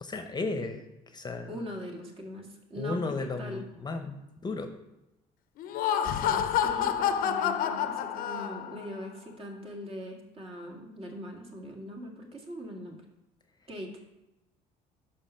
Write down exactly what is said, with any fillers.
O sea, es quizás uno de los que más. No, uno de los tal. más duros. Medio excitante el de esta, la hermana, se me olvidó el nombre. ¿Por qué se me olvidó el nombre? Kate.